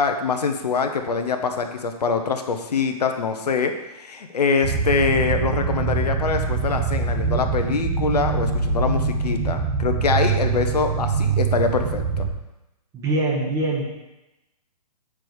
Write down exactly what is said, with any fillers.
más sensual, que pueden ya pasar quizás para otras cositas, no sé. Este, lo recomendaría para después de la cena, viendo la película o escuchando la musiquita. Creo que ahí el beso así estaría perfecto. Bien, bien.